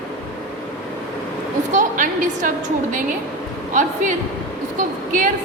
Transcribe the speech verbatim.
उसको अनडिस्टर्ब छोड़ देंगे और फिर उसको केयर